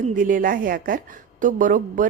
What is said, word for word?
दिलेला आहे आकार तो बरोबर